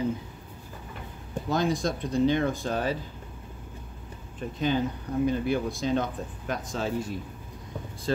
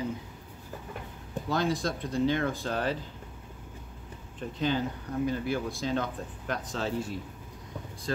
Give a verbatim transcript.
And line this up to the narrow side, which I can. I'm going to be able to sand off the fat side easy. So